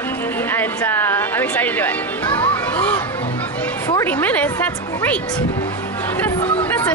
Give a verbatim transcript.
and uh, I'm excited to do it. forty minutes, that's great. That's, that's a